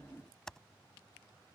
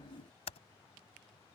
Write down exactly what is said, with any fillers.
(no speech)